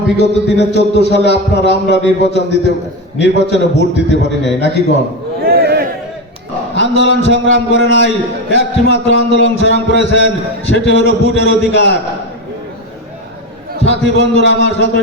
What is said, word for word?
বিগত দিনে চোদ্দ সালে আপনারা আমরা নির্বাচন দিতে নির্বাচনে ভোট দিতে পারি নাই নাকি কোন আন্দোলন সংগ্রাম করে নাই, একটি মাত্র আন্দোলন সংগ্রাম করেছেন, সেটি হলো ভোটের অধিকার। সাথী বন্ধুরা, আমার সাথে